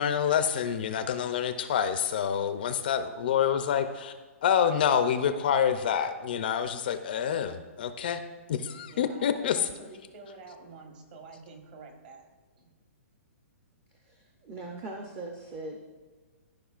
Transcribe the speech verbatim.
learn a lesson, you're not gonna learn it twice. So once that lawyer was like, "Oh no, we require that," you know, I was just like, "Oh, okay." Now, Constance said